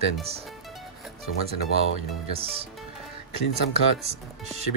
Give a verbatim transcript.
tens. So once in a while, you know, just clean some cards, ship